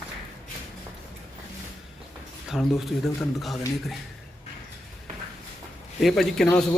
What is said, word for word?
थाना दोस्तों ਇਹਦਾ ਤੁਹਾਨੂੰ ਦਿਖਾ ਦਿੰਦੇ ਕਰੇ। ਇਹ ਭਾਜੀ ਕਿੰਨਾ